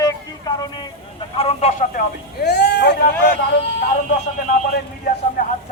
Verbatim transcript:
কি কারণে কারণ দর্শাতে হবে। যদি আপনারা কারণ দর্শাতে না পারেন মিডিয়ার সামনে হাত